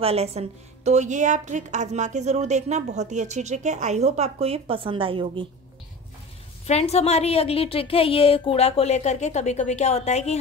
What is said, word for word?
व लहसुन। तो ये आप ट्रिक आजमा के ज़रूर देखना, बहुत ही अच्छी ट्रिक है। आई होप आपको ये पसंद आई होगी। फ्रेंड्स, हमारी अगली ट्रिक है ये कूड़ा को लेकर के। कभी कभी क्या होता है कि